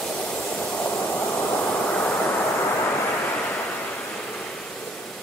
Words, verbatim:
(no speech)